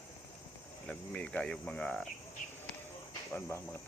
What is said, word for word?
Nagmi kayog mga kuan ba mga